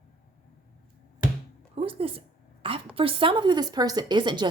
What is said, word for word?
Who's this? I, for some of you, this person isn't just